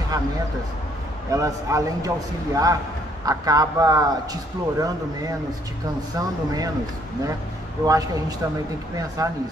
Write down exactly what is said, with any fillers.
ferramentas, elas além de auxiliar, acaba te explorando menos, te cansando menos, né? Eu acho que a gente também tem que pensar nisso.